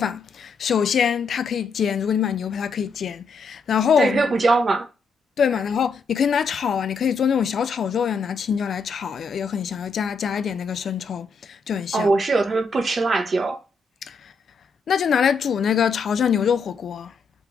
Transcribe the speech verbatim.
法。首先它可以煎，如果你买牛排它可以煎，然后对，配胡椒嘛。对嘛，然后你可以拿炒啊，你可以做那种小炒肉呀，拿青椒来炒也也很香，要加加一点那个生抽就很香。哦，我室友他们不吃辣椒。那就拿来煮那个潮汕牛肉火锅。